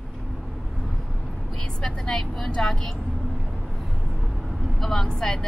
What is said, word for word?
We spent the night boondocking alongside the